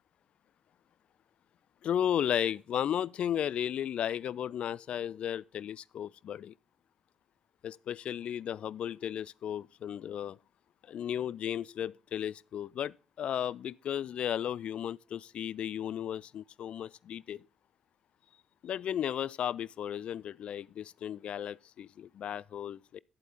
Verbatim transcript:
True, like one more thing I really like about NASA is their telescopes, buddy. Especially the Hubble telescopes and the new James Webb telescope. But uh, because they allow humans to see the universe in so much detail that we never saw before, isn't it? Like distant galaxies, like black holes, like